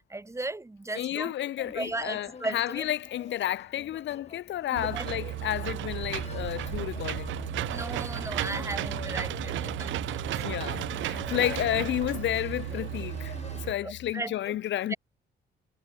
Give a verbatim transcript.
I said, just don't You've inter- forget our uh, have you ex-boyfriend. like interacted with Ankit, or have like has it been like uh, through recording? No, no, I have interacted with him. Yeah. So like uh, he was there with Prateek. So I just like Pratik, joined rank.